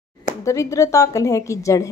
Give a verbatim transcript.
दरिद्रता कलह की जड़ है।